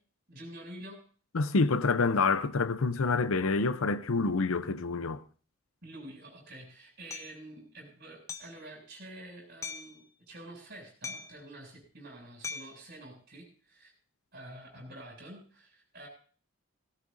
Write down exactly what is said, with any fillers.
Ma sì, potrebbe andare, potrebbe funzionare bene. Io farei più luglio che giugno. Luglio, ok. Ehm, e v- allora, c'è ehm, c'è un'offerta per una settimana, sono sei notti eh, a Brighton. Eh,